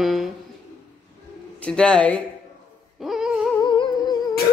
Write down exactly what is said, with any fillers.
Today